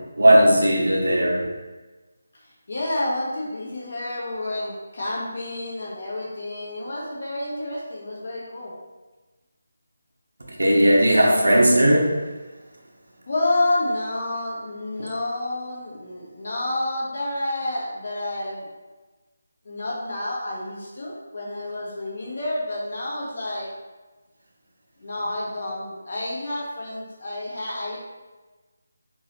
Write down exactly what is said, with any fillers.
What else do you do there? Yeah, I went to visit her. We were camping and everything. It was very interesting. It was very cool. Okay, yeah. Do you have friends there? Well, no, no, no. That I that I not now. I used to when I was living there, but now it's like no, I don't. I have friends. I ha I